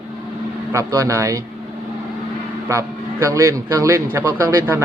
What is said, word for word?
ปรับตัวไหนปรับเครื่องเล่นเครื่องเล่นเฉพาะเครื่องเล่นเท่านั้น